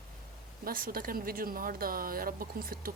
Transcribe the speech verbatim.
بس وده كان فيديو النهارده، يا رب اكون فدتكم.